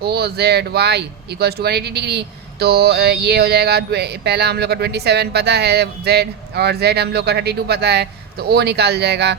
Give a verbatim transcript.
O Z Y equals to one eighty degree. तो ये हो जाएगा, पहला हम लोग का ट्वेंटी सेवन पता है जेड, और जेड हम लोग का थर्टी टू पता है, तो ओ निकाल जाएगा।